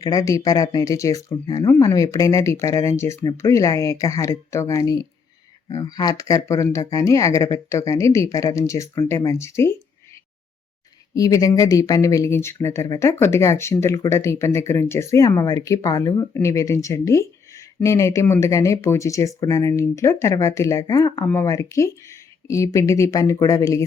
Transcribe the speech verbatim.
ఇక్కడ దీపారాధన అయితే చేసుకుంటున్నాను. మనం ఎప్పుడైనా దీపారాధన చేసినప్పుడు ఇలా ఏకహారతితో కానీ హారతి కర్పూరంతో కానీ అగరబత్తితో కానీ దీపారాధన చేసుకుంటే మంచిది. ఈ విధంగా దీపాన్ని వెలిగించుకున్న తర్వాత కొద్దిగా అక్షింతలు కూడా దీపం దగ్గర ఉంచేసి అమ్మవారికి పాలు నివేదించండి. నేనైతే ముందుగానే పూజ చేసుకున్నానండి ఇంట్లో. తర్వాత ఇలాగా అమ్మవారికి ఈ పిండి దీపాన్ని కూడా వెలిగి